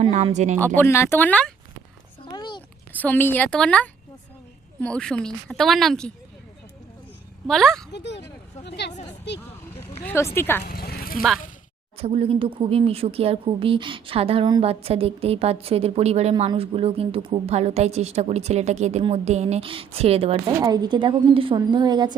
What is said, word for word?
নাম জেনে নিলাম। অপর্ণা, তোমার নাম? সমীর। আর তোমার নাম? মৌসুমী। আর তোমার নাম কি বলো? স্বস্তিকা। বাহ, বাচ্চাগুলো কিন্তু খুবই মিশুকি আর খুবই সাধারণ বাচ্চা, দেখতেই পাচ্ছ। এদের পরিবারের মানুষগুলো কিন্তু খুব ভালো, তাই চেষ্টা করি ছেলেটাকে এদের মধ্যে এনে ছেড়ে দেওয়ার। তাই আর এদিকে দেখো কিন্তু সন্ধে হয়ে গেছে।